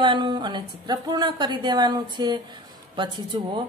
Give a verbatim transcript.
અને ચિત્ર પૂર્ણ કરી દેવાનું છે। પછી જુઓ